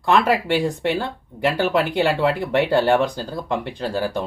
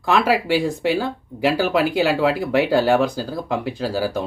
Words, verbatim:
contract basis పైన గంటల పనికి ఇలాంటి వాటికి బయట లేబర్స్ని ఇతరుగా పంపించడం జరుగుతూ